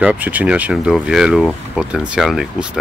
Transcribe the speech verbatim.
Ta przyczynia się do wielu potencjalnych ustępstw.